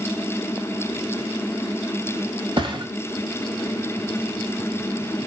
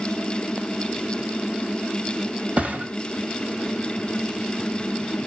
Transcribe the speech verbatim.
(no speech)